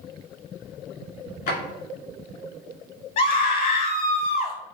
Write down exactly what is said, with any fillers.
(no speech)